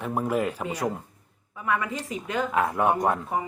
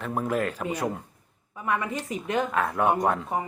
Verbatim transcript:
ทั้งเมืองเลยท่านผู้ชมประมาณวันที่สิบเด้ออ่ารอก่อน